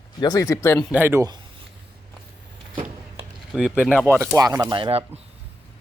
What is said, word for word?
เดี๋ยวสี่สิบเซนเดี๋ยวให้ดูสี่สิบเซนนะครับว่าจะกว้างขนาดไหนนะครับ